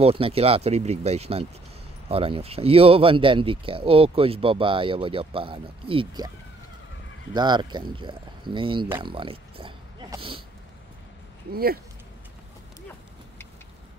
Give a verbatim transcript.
Volt neki, látod, Iblikbe is ment aranyosan. Jó van, Dendike, okos babája vagy apának. Igen. Dark Angel, minden van itt.